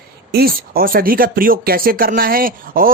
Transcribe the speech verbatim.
इस औषधि का प्रयोग कैसे करना है और